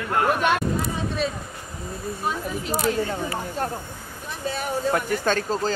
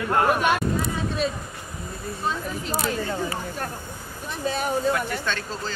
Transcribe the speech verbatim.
पच्चीस तारीख को कोई